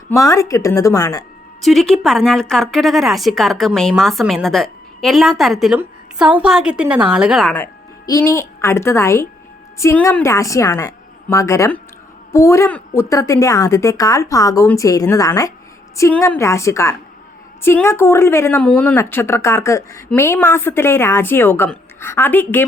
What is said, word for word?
മാറിക്കിട്ടുന്നതുമാണ്. ചുരുക്കി പറഞ്ഞാൽ കർക്കിടക രാശിക്കാർക്ക് മെയ് മാസം എന്നത് എല്ലാ തരത്തിലും സൗഭാഗ്യത്തിൻ്റെ നാളുകളാണ്. ഇനി അടുത്തതായി ചിങ്ങം രാശിയാണ്. മകരം, പൂരം, ഉത്രത്തിൻ്റെ ആദ്യത്തെ കാൽ ഭാഗവും ചേരുന്നതാണ് ചിങ്ങം രാശിക്കാർ. ചിങ്ങക്കൂറിൽ വരുന്ന മൂന്ന് നക്ഷത്രക്കാർക്ക് മെയ് മാസത്തിലെ രാജയോഗം അതിഗംഭീര